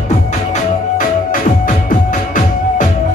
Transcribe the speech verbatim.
(no speech)